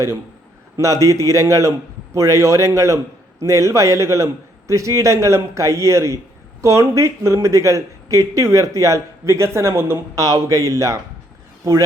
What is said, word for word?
വരും. നദീതീരങ്ങളും പുഴയോരങ്ങളും നെൽവയലുകളും കൃഷിയിടങ്ങളും കയ്യേറി കോൺക്രീറ്റ് നിർമ്മിതികൾ കെട്ടി ഉയർത്തിയാൽ വികസനമൊന്നും ആവുകയില്ല. പുഴ